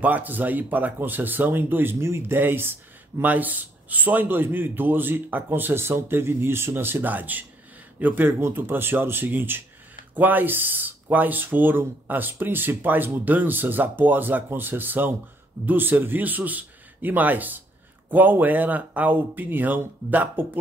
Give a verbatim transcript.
partes aí para a concessão em dois mil e dez, mas só em dois mil e doze a concessão teve início na cidade. Eu pergunto para a senhora o seguinte, quais, quais foram as principais mudanças após a concessão dos serviços e mais, qual era a opinião da população?